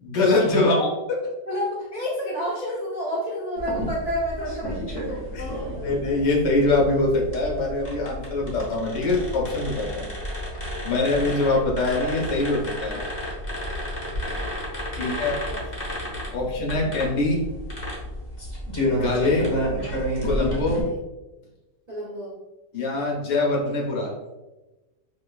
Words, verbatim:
गलत जवाब। मतलब एक सेकंड ऑप्शंस दो ऑप्शंस दो मेरे को पता है मैं थोड़ा कंफ्यूज हूँ। नहीं नहीं ये सही जवाब भी हो सकता है। मैंने अभी आंसर बताता हूँ ठीक है ऑप्शन बताता हूँ। मैंने अभी जवाब बताया नहीं ये सही हो सकता है ठीक है। ऑप्शन है कैंडी, गाले, कोलंबो या जयवर्धनेपुरा।